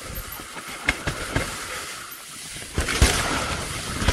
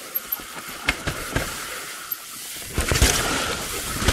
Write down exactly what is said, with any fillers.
(no speech)